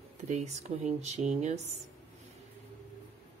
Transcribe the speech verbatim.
três correntinhas.